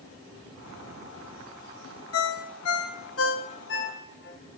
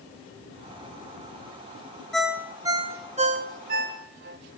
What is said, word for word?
(no speech)